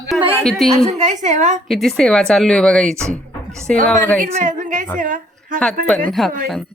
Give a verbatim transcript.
किती काय सेवा किती सेवा चालू आहे बघा हिची. सेवा बघायची. हात पण हात पण